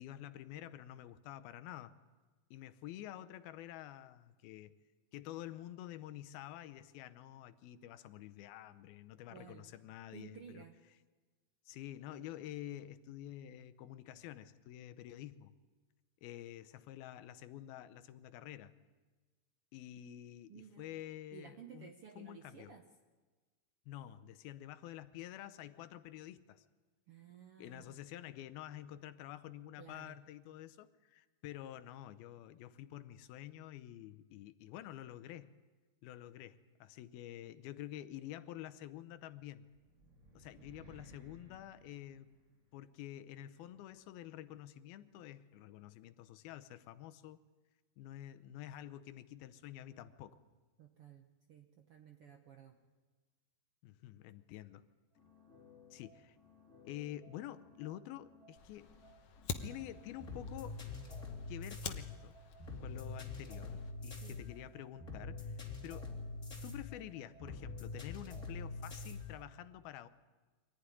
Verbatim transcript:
es la primera, pero no me gustaba para nada. Y me fui a otra carrera que, que todo el mundo demonizaba y decía, no, aquí te vas a morir de hambre, no te va a Claro, reconocer qué nadie. Pero intriga. sí, no, yo eh, estudié comunicaciones, estudié periodismo. Eh, esa fue la, la segunda, la segunda carrera. Y, y Mira. ¿Y la fue gente te un, decía fue que un no lo buen cambio. hicieras? No, decían, debajo de las piedras hay cuatro periodistas en la Ah, asociación, a que no vas a encontrar trabajo en ninguna claro. parte y todo eso, pero no, yo, yo fui por mi sueño y, y- y bueno, lo logré, lo logré. Así que yo creo que iría por la segunda también. O sea, yo iría por la segunda eh, porque en el fondo eso del reconocimiento es el reconocimiento social, ser famoso, no es, no es algo que me quite el sueño a mí tampoco. Total, sí, totalmente de acuerdo. Ujú, entiendo. Sí. Eh, bueno, lo otro es que tiene, tiene un poco que ver con esto, con lo anterior, y que te Sí. quería preguntar, pero ¿tú preferirías, por ejemplo, tener un empleo fácil trabajando para